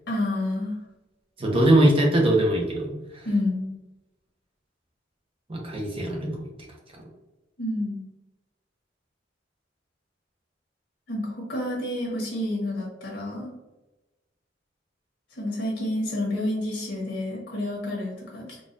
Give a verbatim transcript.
ああ、そう、どうでもいい人やったらどうでもいいけど、うん、まあ改善あるのみって感じかな。うん。なんか他で欲しいのだったら、その最近その病院実習でこれわかるとか聞